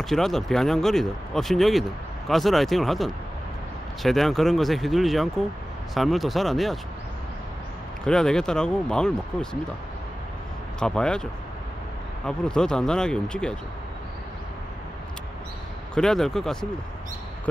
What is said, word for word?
덕질하든 비아냥거리든 업신여기든 가스라이팅을 하든 최대한 그런 것에 휘둘리지 않고 삶을 또 살아내야죠. 그래야 되겠다라고 마음을 먹고 있습니다. 가봐야죠. 앞으로 더 단단하게 움직여야죠. 그래야 될 것 같습니다.